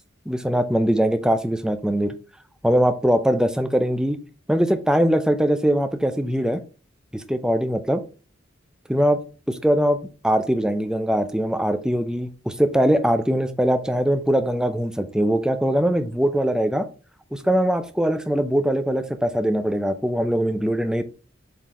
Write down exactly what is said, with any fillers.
विश्वनाथ मंदिर जाएंगे, काशी विश्वनाथ मंदिर। और मैम आप प्रॉपर दर्शन करेंगी। मैम जैसे टाइम लग सकता है, जैसे वहाँ पे कैसी भीड़ है इसके अकॉर्डिंग मतलब। फिर मैम आप उसके बाद मैम आप आरती पे जाएंगी, गंगा आरती मैम आरती होगी। उससे पहले आरती होने से पहले आप चाहें तो मैम पूरा गंगा घूम सकती हैं। वो क्या होगा मैम, एक बोट वाला रहेगा। उसका मैम आपको अलग से मतलब बोट वाले को अलग से पैसा देना पड़ेगा आपको, वो हम लोग में इंक्लूडेड नहीं।